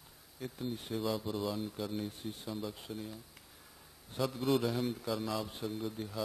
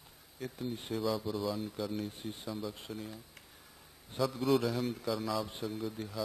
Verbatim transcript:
इतनी सेवा प्रवान करनी सीसा बख्शनिया। सतगुरु रहमत करना आप संगत दी